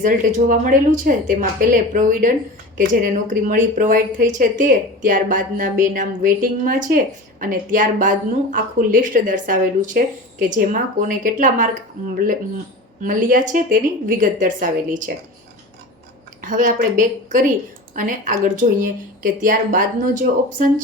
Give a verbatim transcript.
Result જોવા મળેલું છે તેમાં પહેલે પ્રોવિડન્ટ કે જેને નોકરી મળી પ્રોવાઈડ થઈ છે તે, ત્યારબાદના બે નામ વેટિંગમાં છે અને ત્યારબાદનું આખું લિસ્ટ દર્શાવેલું છે કે જેમાં કોને કેટલા માર્ક મળ્યા છે તેની વિગત દર્શાવેલી છે. હવે આપણે બેક કરી અને આગળ જોઈએ કે ત્યારબાદનો જે ઓપ્શન